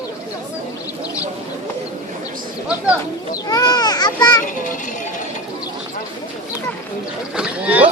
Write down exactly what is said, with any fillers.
Apa?